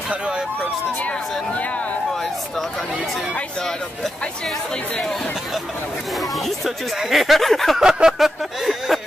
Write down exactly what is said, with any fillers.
How do I approach this yeah, person? Yeah. Who I stalk on YouTube? I, no, I, don't I seriously do. You just touch his hair. Hey, hey.